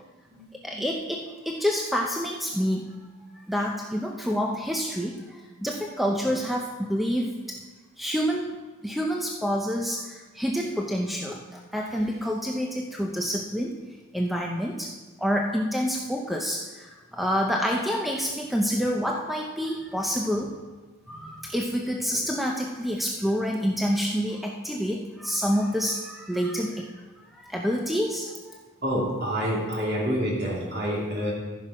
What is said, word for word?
It, it, it just fascinates me that, you know, throughout history, different cultures have believed human humans possess hidden potential that can be cultivated through discipline, environment, or intense focus. Uh, the idea makes me consider what might be possible if we could systematically explore and intentionally activate some of these latent abilities. Oh, I, I agree with that. I uh,